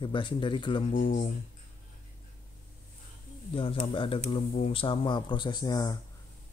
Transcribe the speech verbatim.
bebasin dari gelembung, jangan sampai ada gelembung, sama prosesnya